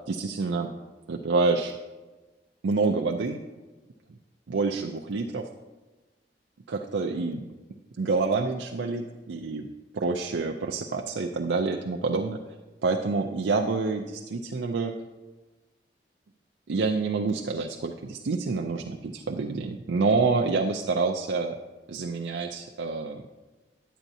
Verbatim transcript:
действительно выпиваешь много воды, больше двух литров, как-то и голова меньше болит, и проще просыпаться и так далее и тому подобное. Поэтому я бы действительно бы... Я не могу сказать, сколько действительно нужно пить воды в день, но я бы старался заменять э,